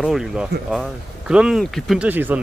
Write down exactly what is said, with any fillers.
잘 어울린다. 아, 그런 깊은 뜻이 있었네.